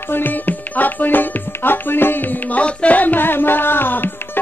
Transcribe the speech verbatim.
अपनी अपनी अपनी मौत मैं मरा।